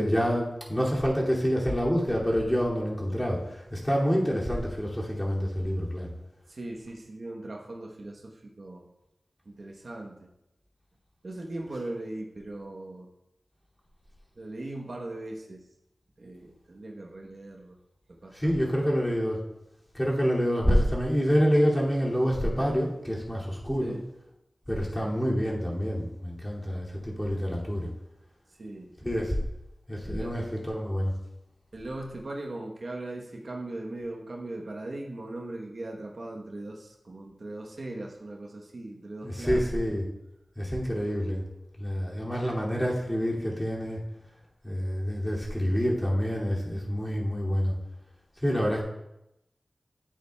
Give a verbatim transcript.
Ya no hace falta que sigas en la búsqueda, pero yo no lo he encontrado. Está muy interesante filosóficamente ese libro, claro. Sí, sí, sí, tiene un trasfondo filosófico interesante. Yo hace tiempo lo leí, pero lo leí un par de veces. Eh, tendría que releerlo. Repasar. Sí, yo creo que lo he leído. Creo que lo he leído dos veces también. Y de él he leído también El Lobo Estepario, que es más oscuro, sí, pero está muy bien también. Me encanta ese tipo de literatura. Sí. Sí, es, es, es un escritor muy bueno. El Lobo Estepario como que habla de ese cambio de medio, un cambio de paradigma, un hombre que queda atrapado entre dos, como entre dos eras, una cosa así, entre dos Sí, planos. Sí, es increíble. La, además la manera de escribir que tiene, eh, de, de escribir también, es, es muy, muy bueno. Sí, la verdad.